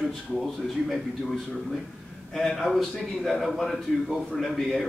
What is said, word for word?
good schools, as you may be doing certainly. And I was thinking that I wanted to go for an M B A